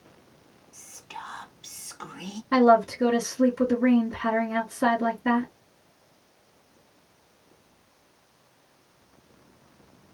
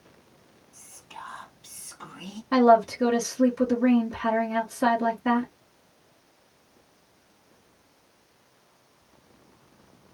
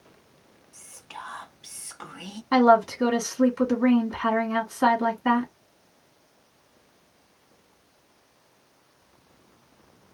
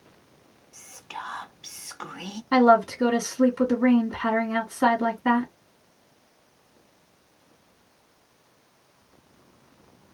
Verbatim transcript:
Stop screaming. I love to go to sleep with the rain pattering outside like that.